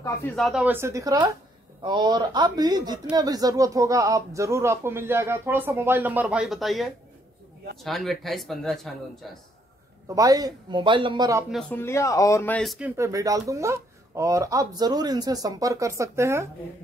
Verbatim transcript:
काफी ज्यादा वैसे दिख रहा है। और आप भी जितने भी जरूरत होगा आप जरूर आपको मिल जाएगा। थोड़ा सा मोबाइल नंबर भाई बताइए। छियानवे अट्ठाईस पंद्रह छियानवे उनचास। तो भाई मोबाइल नंबर आपने सुन लिया और मैं स्क्रीन पे भी डाल दूंगा और आप जरूर इनसे संपर्क कर सकते हैं।